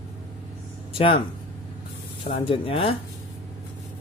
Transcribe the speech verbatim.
jam. Selanjutnya